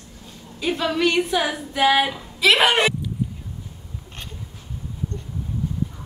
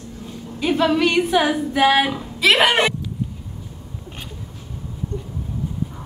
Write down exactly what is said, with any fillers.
Even me says that. Even me.